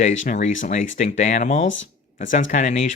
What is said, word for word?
Recently extinct animals. That sounds kind of niche.